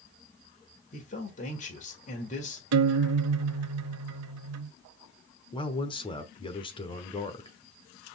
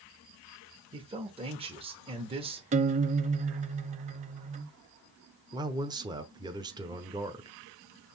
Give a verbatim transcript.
He felt anxious and dis. While one slept, the other stood on guard.